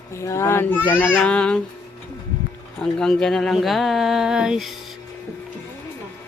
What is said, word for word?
Ayan, dyan na lang. Hanggang dyan na lang guys.